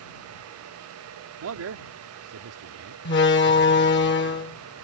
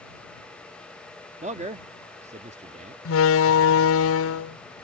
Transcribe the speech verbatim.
Okay, said Mister Bennet.